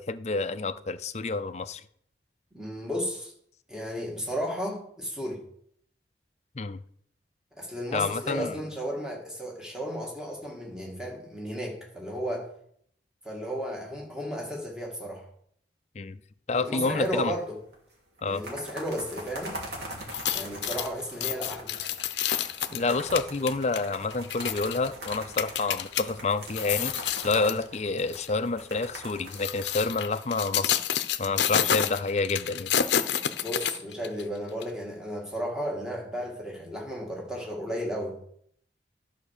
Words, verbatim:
تحب انهي اكتر، السوري ولا المصري؟ مم، بص، يعني بصراحة السوري. امم. اصل لا المصري تلاقي عامة. اصلا شاورما السو- الشاورما اصلا اصلا من يعني فاهم من هناك، فاللي هو فاللي هو هم هم اساتذة فيها بصراحة. مم. لا في المصري جملة حلوة كده م- برضه، يعني اه. المصري حلوة بس فاهم، يعني بصراحة بحس ان هي لا احلى. لا بص، هو في جملة عامة كله بيقولها وأنا بصراحة متفق معاهم فيها، يعني اللي هو يقول لك إيه، الشاورما الفراخ سوري لكن الشاورما اللحمة مصري. أنا بصراحة شايف ده حقيقة جدا يعني. بص مش هكذب، انا بقول لك يعني انا بصراحة اللي انا بحبها الفراخ، اللحمة ما جربتهاش غير قليل قوي.